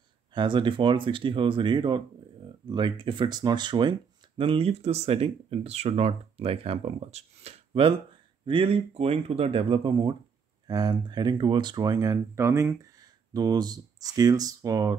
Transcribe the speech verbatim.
has a default sixty hertz rate, or uh, like if it's not showing, then leave this setting. It should not like hamper much. Well, really going to the developer mode and heading towards drawing and turning those scales for